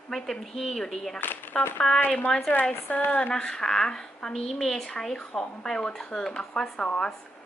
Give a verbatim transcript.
ไม่เต็มที่อยู่ดีนะคะต่อไปมอยส์เจอไรเซอร์นะคะตอนนี้เมย์ใช้ของ Biotherm Aqua Source